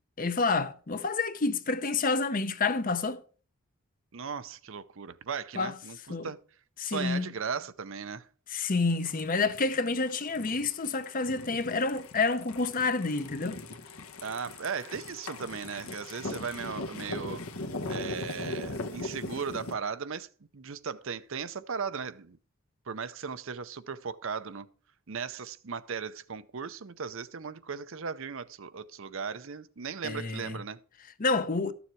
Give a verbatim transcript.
Ele falou, ah, vou fazer aqui, despretensiosamente. O cara não passou? Nossa, que loucura. Vai que, né? Não custa Passou. sonhar de Sim, graça também, né? sim, sim. Mas é porque ele também já tinha visto, só que fazia tempo. Era um, era um concurso na área dele, entendeu? Ah, é, tem isso também, né? Que às vezes você vai meio, meio é, inseguro da parada, mas justa, tem, tem essa parada, né? Por mais que você não esteja super focado no, nessas matérias desse concurso, muitas vezes tem um monte de coisa que você já viu em outros, outros lugares e nem lembra que lembra, É. né? Não, o,